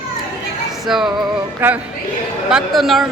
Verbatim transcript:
So, back to normal.